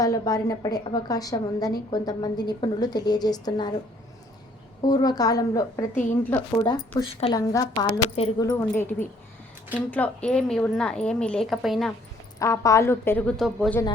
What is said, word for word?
బారిన పడే అవకాశం ఉందని కొంతమంది నిపుణులు తెలియజేస్తున్నారు. పూర్వకాలంలో ప్రతి ఇంట్లో కూడా పుష్కలంగా పాలు పెరుగులు ఉండేటివి. ఇంట్లో ఏమి ఉన్నా ఏమీ లేకపోయినా ఆ పాలు పెరుగుతో భోజనాలు